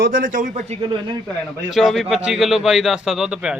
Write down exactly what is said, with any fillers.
ਦੁੱਧ ਨੇ ਚੌਵੀ ਪੱਚੀ ਕਿਲੋ ਇਹਨੇ ਵੀ ਪਿਆ ਜਾਣਾ ਬਾਈ ਚੌਵੀ ਪੱਚੀ ਕਿਲੋ ਬਾਈ ਦੱਸਦਾ ਦੁੱਧ ਪਿਆ